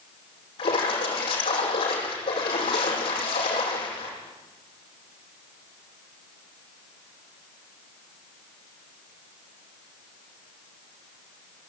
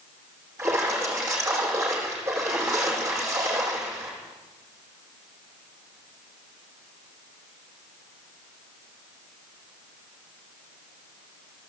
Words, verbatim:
(no speech)